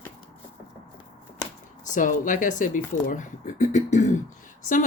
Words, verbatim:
So, like I said before, some